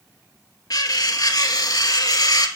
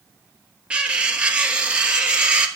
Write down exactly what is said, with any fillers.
(no speech)